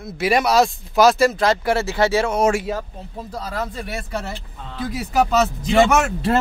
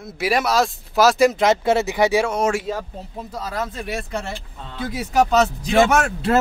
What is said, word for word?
बिरम आज first time drive कर दिखाई दे रहा है और यह पॉम पॉम तो आराम से रेस कर रहा है क्योंकि इसका पास ड्राइवर